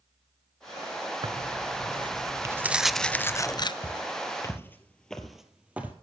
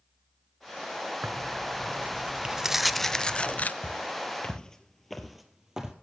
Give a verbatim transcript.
(no speech)